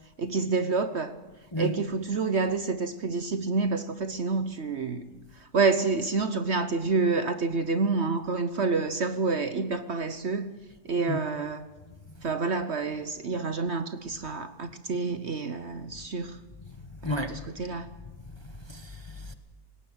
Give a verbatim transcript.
et qui se développe et qu'il Mm. faut toujours garder cet esprit discipliné parce qu'en fait sinon tu ouais si- sinon tu reviens à tes vieux à tes vieux démons hein. Encore une fois le cerveau est hyper paresseux et Mm. euh, enfin voilà quoi et c- il n'y aura jamais un truc qui sera acté et euh, sûr euh, Ouais. de ce côté-là.